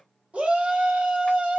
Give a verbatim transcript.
(no speech)